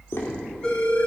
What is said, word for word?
(no speech)